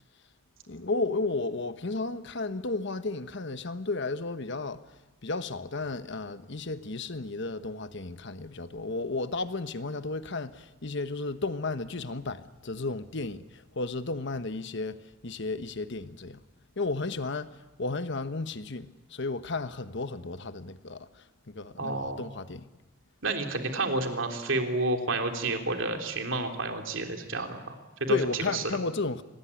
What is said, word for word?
因为我因为我我平常看动画电影看的相对来说比较比较少，但呃一些迪士尼的动画电影看的也比较多。我我大部分情况下都会看一些就是动漫的剧场版的这种电影，或者是动漫的一些一些一些电影这样。因为我很喜欢我很喜欢宫崎骏，所以我看很多很多他的那个那个那个动画哦，电影。那你肯定看过什么《飞屋环游记》或者《寻梦环游记》类似这样的吧？这都对，是我看平时的。看过这种